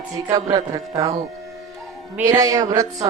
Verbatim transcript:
जी का व्रत रखता हूँ। मेरा यह व्रत